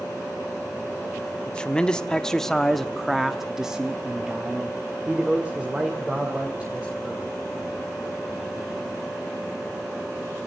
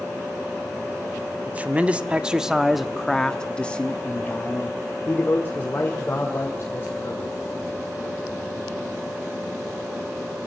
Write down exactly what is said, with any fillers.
A tremendous exercise of craft, deceit, and guile, he devotes his life godlike to this purpose.